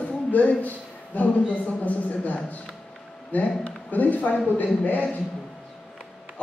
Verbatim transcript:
fundante da organização da sociedade. Né? Quando a gente fala em poder médico,